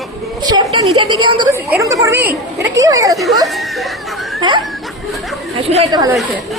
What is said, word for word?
শেপটা নিচের দিকে অন্তত এরকম তো করবি। এটা কি হয়ে গেল তুই? হ্যাঁ, সোজা এটা ভালো হয়েছে।